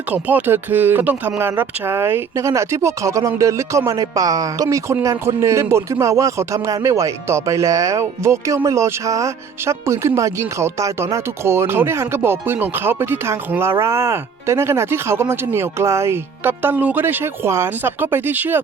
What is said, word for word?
ของพ่อเธอคืนก็ต้องทำงานรับใช้ในขณะที่พวกเขากำลังเดินลึกเข้ามาในป่าก็มีคนงานคนหนึ่งได้บ่นขึ้นมาว่าเขาทำงานไม่ไหวอีกต่อไปแล้วโวเกลไม่รอช้าชักปืนขึ้นมายิงเขาตายต่อหน้าทุกคนเขาได้หันกระบอกปืนของเขาไปที่ทางของลาร่าแต่ในขณะที่เขากำลังจะเหนี่ยวไกลกัปตันลูก็ได้ใช้ขวานสับเข้าไปที่เชือก